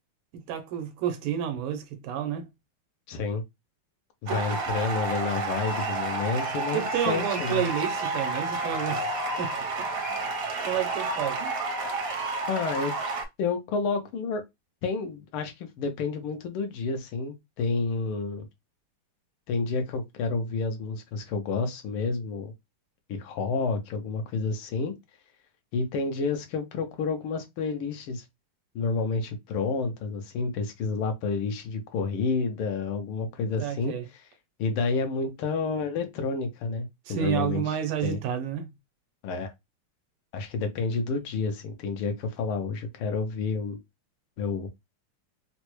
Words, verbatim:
E tá cu- curtindo a música e tal, né? Sim. Já entrando ali na vibe do momento, né? Tu tem alguma Sente, né? playlist também? Tu tem algum... Como é que tu faz? Ah, eu, eu coloco no... Tem, acho que depende muito do dia, assim. Tem, tem dia que eu quero ouvir as músicas que eu gosto mesmo, e rock, alguma coisa assim. E tem dias que eu procuro algumas playlists normalmente prontas, assim, pesquiso lá playlist de corrida, alguma coisa assim. Saquei. E daí é muita eletrônica, né? Que Sim, algo normalmente mais tem. agitado, né? É, acho que depende do dia, assim. Tem dia que eu falo, ah, hoje eu quero ouvir o meu